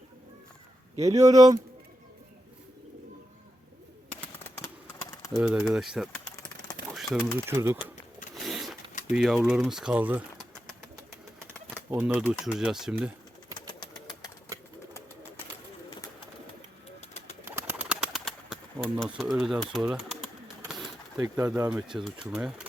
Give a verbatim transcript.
Geliyorum. Evet arkadaşlar. Kuşlarımızı uçurduk. Bir yavrularımız kaldı. Onları da uçuracağız şimdi. Ondan sonra öğleden sonra tekrar devam edeceğiz uçurmaya.